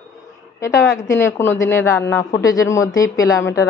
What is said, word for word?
এটাও একদিনের কোনো দিনের রান্না, ফুটেজের মধ্যেই পেলাম এটা